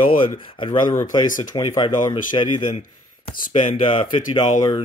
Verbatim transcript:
I'd, I'd rather replace a twenty-five dollar machete than spend uh, fifty dollars